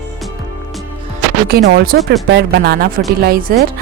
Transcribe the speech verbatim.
You can also prepare banana fertilizer